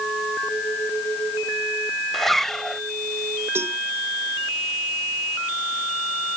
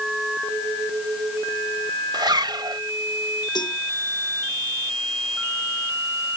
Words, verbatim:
(no speech)